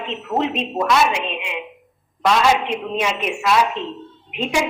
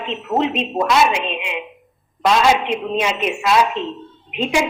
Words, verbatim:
कि फूल भी बुहार रहे हैं, बाहर की दुनिया के साथ ही भीतर